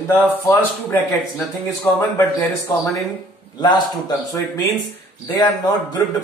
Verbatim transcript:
In the first two brackets, nothing is common, but there is common in last two terms. So it means they are not grouped